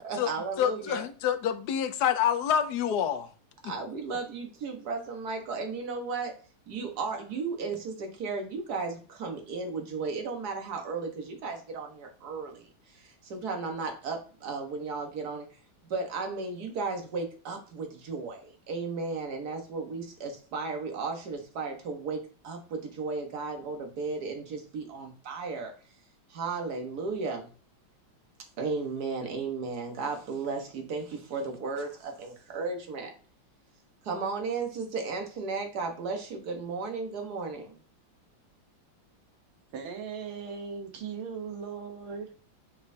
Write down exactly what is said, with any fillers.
to, to, to, to be excited. I love you all. Uh, we love you too, Brother Michael. And you know what? You are, you and Sister Karen, you guys come in with joy. It don't matter how early, because you guys get on here early. Sometimes I'm not up uh, when y'all get on it. But, I mean, you guys wake up with joy. Amen. And that's what we aspire. We all should aspire to wake up with the joy of God and go to bed and just be on fire. Hallelujah. Amen. Amen. God bless you. Thank you for the words of encouragement. Come on in, Sister Antoinette. God bless you. Good morning. Good morning. Thank you, Lord.